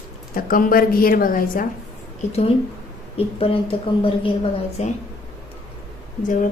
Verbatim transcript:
तर कंबर घेर बघायचा, इथून इथपर्यंत कंबर घेर बघायचा आहे. जवळ